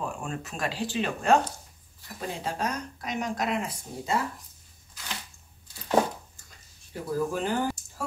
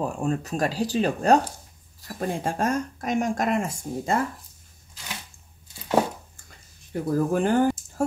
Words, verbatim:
오늘 분갈이 해주려고요. 화분에다가 깔만 깔아놨습니다. 그리고 요거는